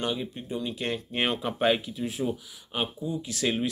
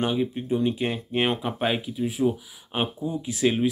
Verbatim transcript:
en République Dominicaine, il y a une campagne qui est toujours en cours, qui c'est Louis